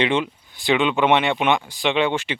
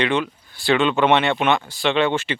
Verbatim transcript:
schedule शेड्यूलप्रमाणे आपण सगळ्या गोष्टी